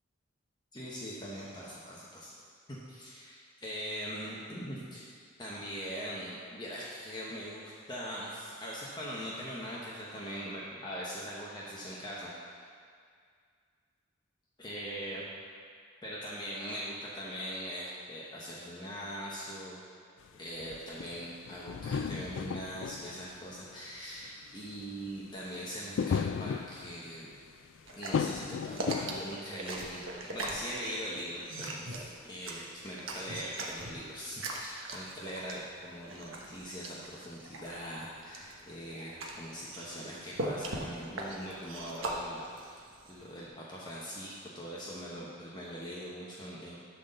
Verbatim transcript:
Sí, sí, también pasa, pasa, pasa. Em, también, vieras que me gusta, a veces cuando no tengo nada que hacer también, me- a veces hago ejercicio en casa. Eh, pero también me gusta también este, hacer gimnasio, eh, también hago cardio en gimnasio y esas cosas. Y también se me escapa que, no sé si te pasa, yo nunca he leído, bueno, sí he leído libros, eh, me gusta leer como libros, me gusta leer como noticias a profundidad, eh, como situaciones que pasan en el mundo, como ahora lo, lo del Papa Francisco, todo eso me lo, me lo he leído mucho